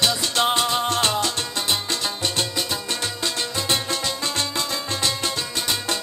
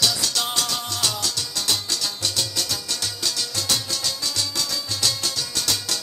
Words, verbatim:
(no speech)